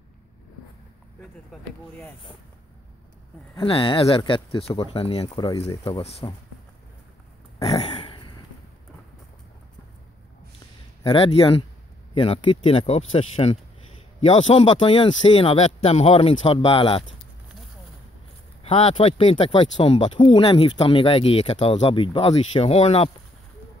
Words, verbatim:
ötöt kategória ez? Ne, ezerkettő szokott lenni ilyenkor a izé tavasszal. Red jön, jön a Kittynek a Obsession. Ja, a szombaton jön Széna, vettem harminchat bálát. Hát vagy péntek, vagy szombat. Hú, nem hívtam még a egélyeket az abügybe. Az is jön holnap.